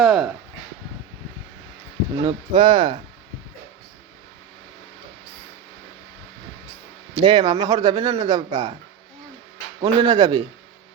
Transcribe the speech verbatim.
Nupa. দে মামা ঘর যাবি না না যাবি পা কোন দিনে যাবি